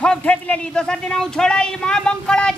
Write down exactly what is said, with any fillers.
फेंक लेली दोसर दिन छोड़ा माँ बंकड़ा